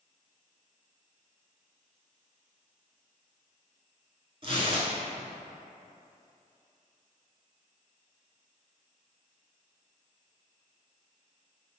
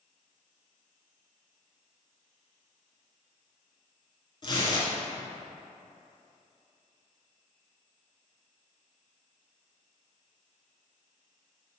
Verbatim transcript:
(no speech)